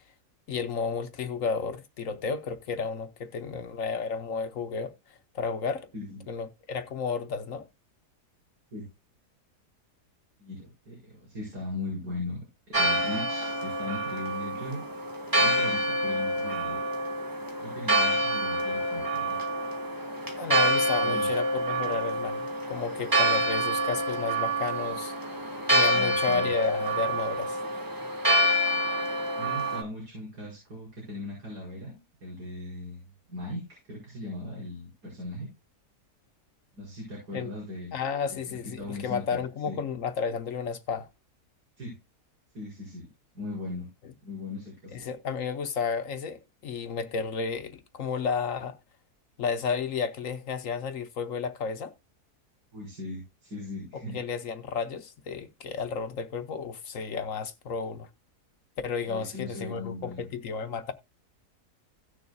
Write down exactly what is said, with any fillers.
Y el modo multijugador tiroteo, creo que era uno que tenía, era un modo de jugueo para jugar. Sí, Uno, era como hordas, ¿no? sí. Tiroteo, sí, estaba muy bueno. El Reach, sí, estaba increíble. Yo, yo nunca lo he visto, pero hay un jugador. Creo que ningún otro jugador llega como para eso. A mí me gustaba mucho, Y era por mejorar el arma, como que ponerle esos cascos más bacanos. Tenía mucha sí, variedad de armaduras. a mí me gustaba mucho un casco que tenía una calavera, el de Mike, creo que se llamaba el personaje. No sé si te En- acuerdas de él, Ah, sí, que sí, sí, sí. quitaba El un que mataron super, como sí. con atravesándole una espada. Sí, sí, sí, sí. Muy bueno, muy bueno ese casco. Ese, a mí me gustaba ese y meterle como la, la deshabilidad que le hacía salir fuego de la cabeza Uy, sí, sí, sí. o que le hacían rayos de que alrededor del cuerpo, uff, se veía más pro uno. Pero Uy, digamos que sí, en eso ese era muy juego bueno. competitivo me mata.